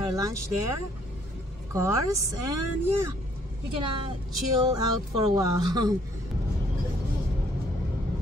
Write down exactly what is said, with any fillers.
Our lunch there, of course, and yeah, we're gonna chill out for a while.